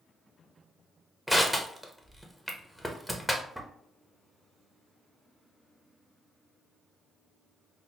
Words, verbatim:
(no speech)